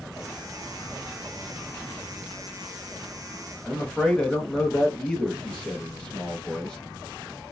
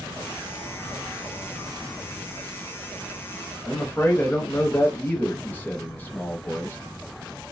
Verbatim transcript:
I'm afraid I don't know that either, he said in a small voice.